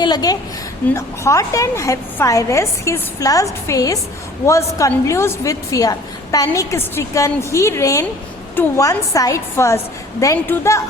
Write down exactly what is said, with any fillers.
लगे. Hot and furious, his flushed face was convulsed with fear. Panic-stricken, he ran to one side first, then to the